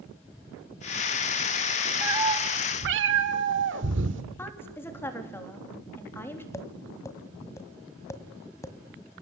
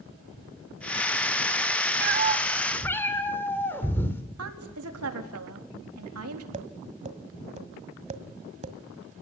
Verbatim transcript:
Fox is a clever fellow, and I am...